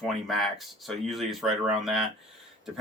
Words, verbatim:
twenty max. So usually it's right around that.